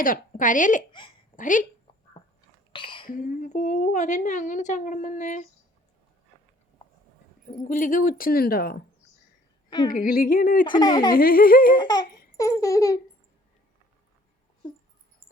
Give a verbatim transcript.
കരയല്ലേ കരയിൽ പോ അതെന്നെ അങ്ങനെ സങ്കടം വന്നേ. ഗുളിക കുച്ചുന്നുണ്ടോ? ഗുളികയാണ് വെച്ചത്.